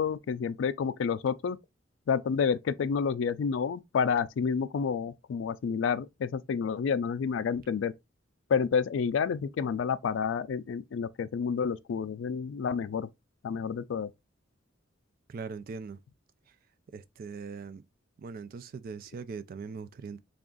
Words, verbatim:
que siempre como que los otros tratan de ver qué tecnologías innovó para así mismo como, como asimilar esas tecnologías, no sé si me haga entender. Pero entonces Eigar es el que manda la parada en, en- en lo que es el mundo de los cubos, es el- la mejor, la mejor de todas. Claro, entiendo. Este, bueno, entonces te decía que también me gustaría